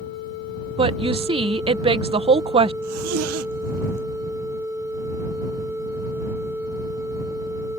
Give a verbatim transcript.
But you see, it begs the whole question.